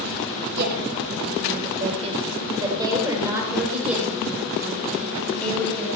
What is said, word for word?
Yes, the, the table, not the kitchen. Table